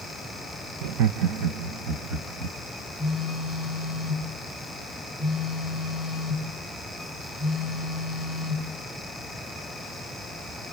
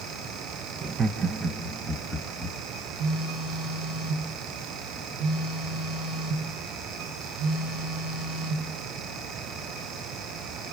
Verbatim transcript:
(no speech)